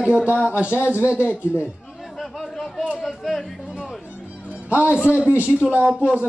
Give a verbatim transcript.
Așa îți vedetile. Hai, Sebi, și tu la o poză.